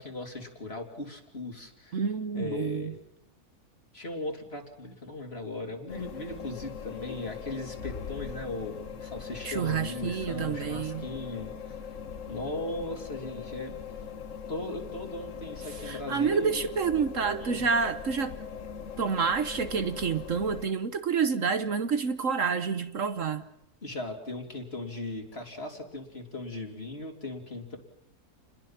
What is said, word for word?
quem gosta de curau, cuscuz. Hum, é... Tinha um outro prato comigo que eu não lembro agora. Um milho cozido também, aqueles espetões, né? O salsichão. Churrasquinho também. Churrasquinho. Nossa, gente. É... Todo, todo ano tem isso aqui em Brasília. Amigo, deixa eu te perguntar. Tu já, tu já tomaste aquele quentão? Eu tenho muita curiosidade, mas nunca tive coragem de provar. Já tem um quentão de cachaça, tem um quentão de vinho, tem um quentão.